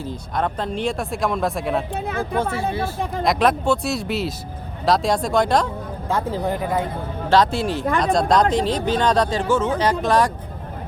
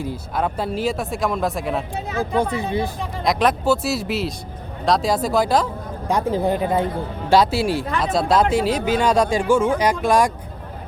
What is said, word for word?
তিরিশ। আর আপনার নিয়ত আছে কেমন বেচা কেনার? পঁচিশ বিশ। এক লাখ পঁচিশ বিশ। দাঁতে আছে কয়টা? দাঁতিনি ভাই, এটা দাঁতিনি। আচ্ছা দাঁতিনি বিনা দাঁতের গরু এক লাখ